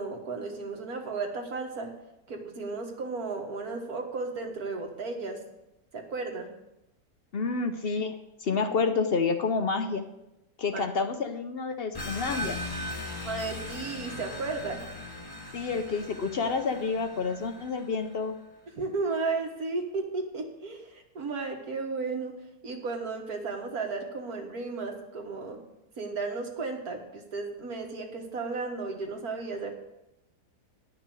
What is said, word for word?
Cuando hicimos una fogata falsa, que pusimos como unos focos dentro de botellas, ¿se acuerdan? Mm, sí, sí me acuerdo, se veía como magia. Que cantamos el himno de Finlandia. Mae, sí, ¿se acuerda? Sí, el que dice cucharas arriba, corazones al viento. Mae, sí. Mae, qué bueno. Y cuando empezamos a hablar como en rimas, como sin darnos cuenta, que usted me decía que estaba hablando y yo no sabía,